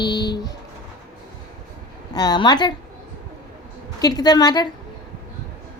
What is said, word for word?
మాట్లాడు కిటికీతో మాట్లాడు